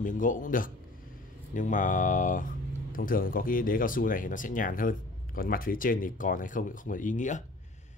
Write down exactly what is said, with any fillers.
miếng gỗ cũng được, nhưng mà thông thường có cái đế cao su này thì nó sẽ nhàn hơn, còn mặt phía trên thì còn hay không không có ý nghĩa.